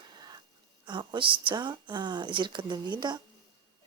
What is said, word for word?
Ось ця зірка Давіда